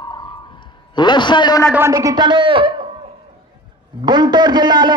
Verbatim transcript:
left side ఉన్నటువంటి గిట్టలు గుంటూరు జిల్లాలో